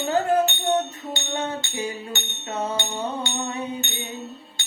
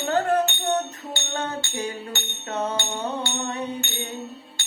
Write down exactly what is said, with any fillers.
রঙ ধুলাকে লুটায় রে